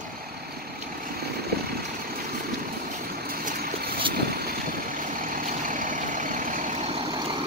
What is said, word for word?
(no speech)